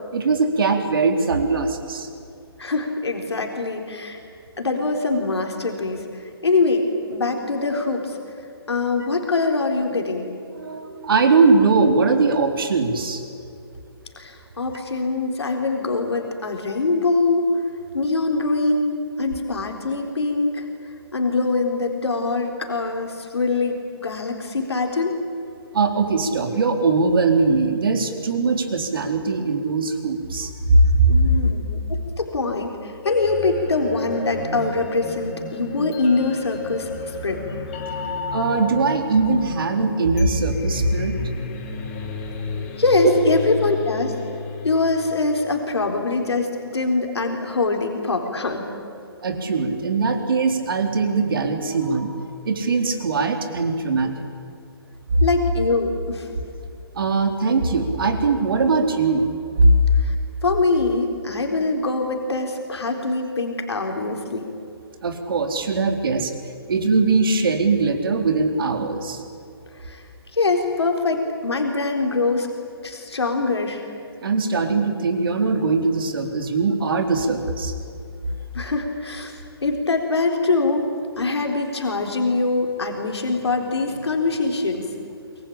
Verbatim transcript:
It was a cat wearing sunglasses. Exactly. That was a masterpiece. Anyway, back to the hoops. Uh, what color are you getting? I don't know. What are the options? Options, I will go with a rainbow, neon green, and sparkling pink, and glow in the dark, uh, swirly galaxy pattern. Uh, okay, stop. You're overwhelming me. There's too much personality in those hoops. Hmm, that's the point. And you pick the one that uh, represent your inner circus spirit. Uh, do I even have an inner circus spirit? Yes, everyone does. Yours is uh, probably just dimmed and holding popcorn. Accurate. In that case, I'll take the galaxy one. It feels quiet and dramatic. Like you. Uh, thank you. I think, what about you? For me, I will go with the sparkly pink, obviously. Of course, should have guessed. It will be shedding glitter within hours. Yes, perfect. My brand grows stronger. I'm starting to think you're not going to the circus. You are the circus. If that were true, I had been charging you admission for these conversations.